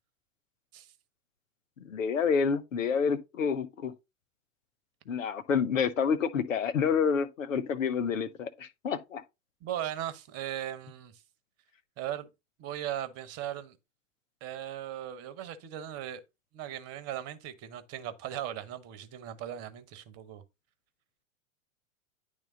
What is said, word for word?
Debe haber, debe haber como, como- no, pues no, está muy complicada. No, no, no, no, mejor cambiemos de letra. Bueno, em, a ver, voy a pensar. Eh, lo que pasa es que estoy tratando de una que me venga a la mente y que no tenga palabras, ¿no? Porque si tengo una palabra en la mente es un poco